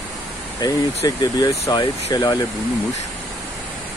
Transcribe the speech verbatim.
En yüksek debeye sahip şelale bulunmuş.